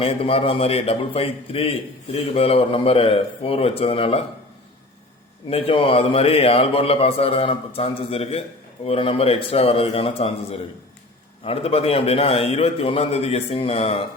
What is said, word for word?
நேற்று மாறின மாதிரி டபுள் ஃபைவ் த்ரீ த்ரீக்கு பதிலாக ஒரு நம்பர் ஃபோர் வச்சதுனால இன்றைக்கும் அது மாதிரி ஆல் போர்டில் பாஸ் ஆகிறதுக்கான சான்சஸ் இருக்குது, ஒரு நம்பர் எக்ஸ்ட்ரா வர்றதுக்கான சான்சஸ் இருக்குது. அடுத்து பார்த்தீங்க அப்படின்னா இருபத்தி ஒன்றாம் தேதி கெஸ்ஸிங் நான்